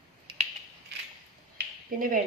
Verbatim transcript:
പിന്നെ